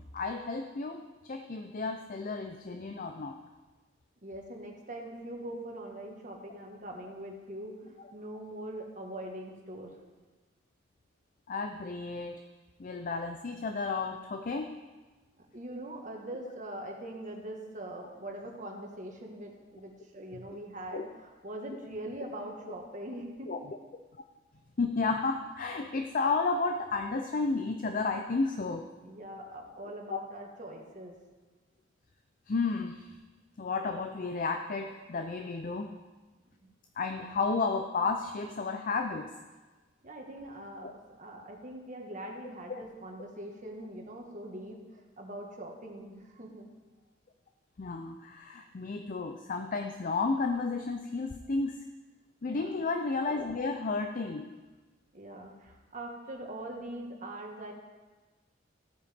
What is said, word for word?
I'll help you check if their seller is genuine or not. Yes, and next time if you go for online shopping, I'm coming with you. No more avoiding stores. Agreed. We'll balance each other out, okay? You know, uh, this, uh, I think that this, uh, whatever conversation with, which, uh, you know, we had wasn't really about shopping. Yeah, it's all about understanding each other, I think so. Yeah, uh, all about our choices. Hmm. What about we reacted the way we do and how our past shapes our habits? Yeah, I think uh, uh, I think we are glad we had this conversation, you know, so deep about shopping. Yeah, me too. Sometimes long conversations heals things we didn't even realize we're hurting. Yeah. After all these hours, I